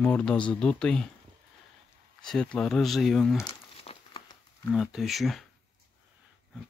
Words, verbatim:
Морда задутый, светло-рыжий он. На тысячу.